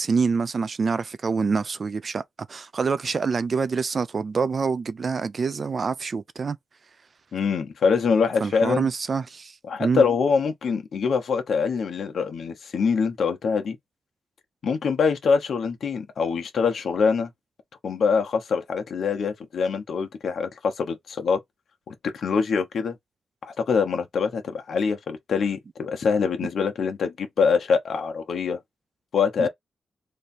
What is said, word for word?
سنين مثلًا عشان يعرف يكوّن نَفْسه ويجيب شقة، خلِّ بالك الشقة اللي هتجيبها دي لسه هتوضّبها وتجيب لها أجهزة وعفش وبتاع. إمم، فلازم الواحد فالحوار فعلًا مش سهل. وحتى لو إمم. هو ممكن يجيبها في وقت أقل من ال ر من السنين اللي أنت قُلتها دي، ممكن بقى يشتغل شغلانتين أو يشتغل شغلانة تكون بقى خاصة بالحاجات اللي هي جاية في زي ما أنت قُلت كده الحاجات الخاصة بالاتصالات والتكنولوجيا وكده، أعتقد المرتبات هتبقى عالية، فبالتالي تبقى سهلة بالنسبة لك اللي أنت تجيب بقى شقة، عربية في وقت إمم. أقل.